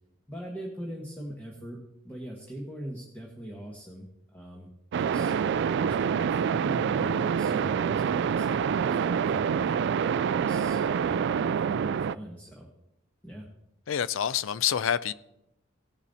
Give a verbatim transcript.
But I did put in some effort. But yeah, skateboarding is definitely awesome. Um, it's there's a lot of fun. It's it's amazing. There's a lot of it's uh, really really fun. So yeah. Hey, that's awesome. I'm so happy